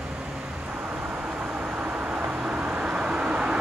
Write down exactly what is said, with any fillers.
(no speech)